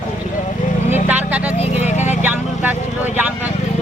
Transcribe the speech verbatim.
তার কাটা দিয়ে গেলে এখানে জামরুল গাছ ছিল, জাম গাছ ছিল।